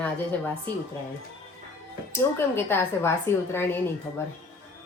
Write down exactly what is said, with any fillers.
આજે છે વાસી ઉત્તરાયણ. એવું કેમ કહેતા હશે વાસી ઉત્તરાયણ? એ નહીં ખબર.